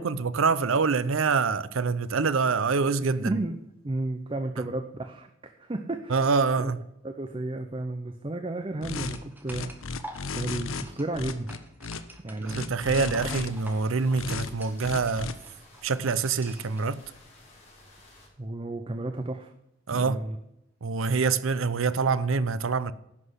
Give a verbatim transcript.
كنت بكرهها في الاول لان هي كانت بتقلد اي او اس جدا. أمم، بتعمل كاميرات تضحك. اه اه اه. كانت سيئة فعلا، بس أنا كان آخر همي أنا كنت كان التصوير عاجبني يعني. تتخيل يا اخي انه ريلمي كانت موجهة بشكل اساسي للكاميرات. و- وكاميراتها تحفة اه. يعني. وهي سبين وهي طالعة منين؟ ما هي طالعة من